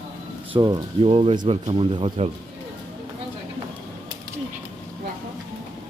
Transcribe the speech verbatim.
So you always welcome on the hotel.